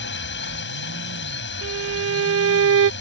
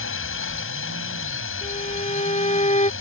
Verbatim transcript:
(no speech)